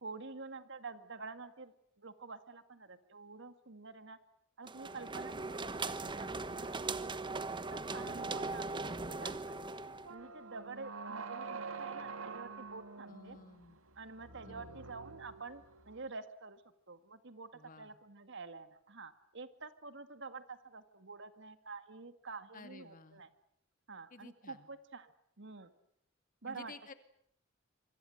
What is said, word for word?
होडी घेऊन आमच्या दग दगडांवरती लोकं बसायला पण जातात. एवढं सुंदर आहे ना, आणि तुम्ही कल्पनाच करू शकत नाही त्या दगडांवरती असं बोट असतं त्याच्यावर. आणि जे दगड आहे, म्हणजे मी जिथे आहे ना त्याच्यावरती बोट थांबते आणि मग त्याच्यावरती जाऊन आपण म्हणजे रेस्ट करू शकतो. मग ती बोटच आपल्याला वाह! पुन्हा घ्यायला येणार. हां, एक तास पूर्ण तो दगड तसाच असतो. बुडत नाही, काही काहीही अरे होत वाह! नाही. हां, किती आणि छान. खूपच छान. हं. बरं म्हणजे ते वाटतं.